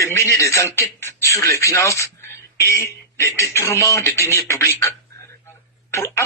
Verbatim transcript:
mener des enquêtes sur les finances et les détournements des deniers publics pour